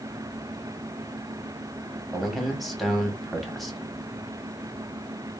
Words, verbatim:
The Lincoln Stone Protest.